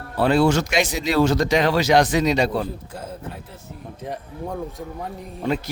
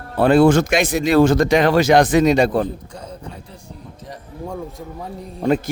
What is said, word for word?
অনেক ওষুধ খাইছেন, ওষুধের টাকা পয়সা আছে নি? এটা কোন অনেক